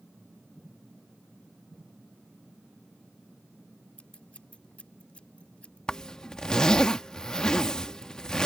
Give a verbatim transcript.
(no speech)